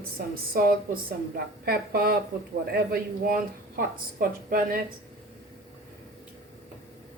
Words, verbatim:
Put some salt, put some black pepper, put whatever you want, hot Scotch bonnet.